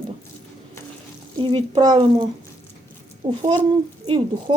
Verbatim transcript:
І відправимо у форму і в духовку.